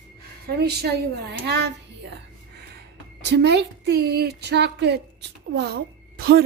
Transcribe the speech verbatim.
Let me show you what I have here. To make the chocolate, well, pudding.